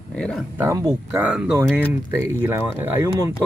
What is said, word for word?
Mira, están buscando gente y la, hay un montón